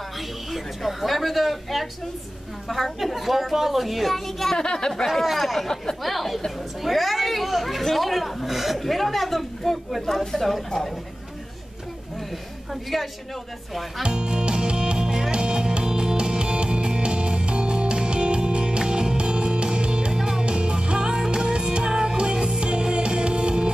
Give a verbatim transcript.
Remember the actions? We'll follow you. All right. Well, ready? We don't have the book with us, so you guys should know this one.